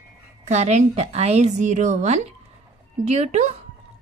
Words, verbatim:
current I zero one due to